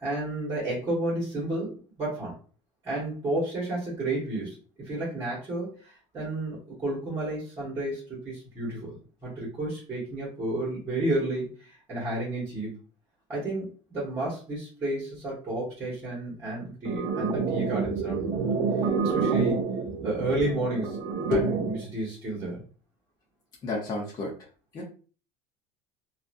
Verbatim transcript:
And the eco point is simple but fun. And top station has a great views. If you like nature, then Kolkumalai sunrise trip is beautiful, but requires waking up early, very early and hiring a jeep. I think the must visit places are top station and green and the tea gardens around Mumbai, especially the early mornings when city is still there. That sounds good. Yeah.